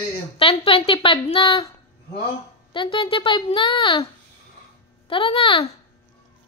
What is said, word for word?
ten twenty-five na. Ha? ten twenty-five na. Tara na.